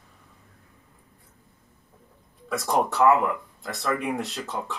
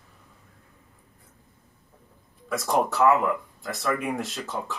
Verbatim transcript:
That's called kava. I started getting this shit called kava.